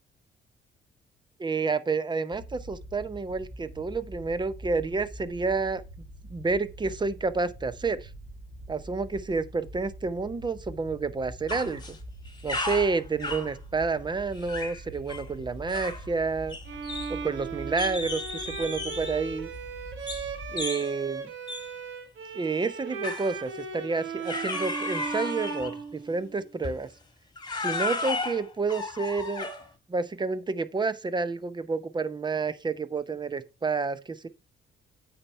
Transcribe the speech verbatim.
Eh, ape- además de asustarme igual que tú, lo primero que haría sería ver qué soy capaz de hacer. Asumo que si desperté en este mundo, supongo que puedo hacer algo. No sé, tendré una espada a mano, seré bueno con la magia o con los milagros que se pueden ocupar ahí. Eh, eh, ese tipo de cosas. Estaría haci- haciendo ensayo y error, diferentes pruebas. Si noto que puedo ser, básicamente que puedo hacer algo, que puedo ocupar magia, que puedo tener espadas, que sí,